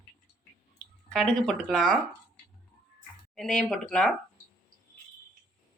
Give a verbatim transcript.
கடுகு போட்டுக்கலாம், வெந்தயம் போட்டுக்கலாம்,